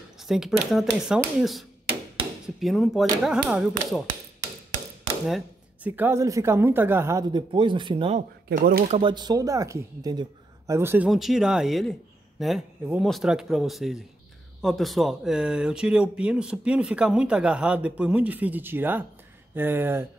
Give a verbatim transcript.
Você tem que ir prestando atenção nisso. Esse pino não pode agarrar, viu, pessoal? Né? Se caso ele ficar muito agarrado depois, no final, que agora eu vou acabar de soldar aqui, entendeu? Aí vocês vão tirar ele, né? Eu vou mostrar aqui pra vocês. Ó, pessoal, é, eu tirei o pino. Se o pino ficar muito agarrado, depois muito difícil de tirar, é,